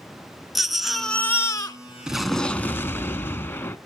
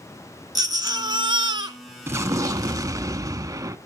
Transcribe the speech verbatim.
(no speech)